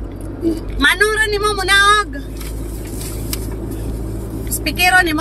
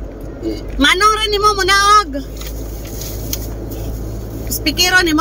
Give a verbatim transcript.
Manong ra nimo munaog. Speakero nimo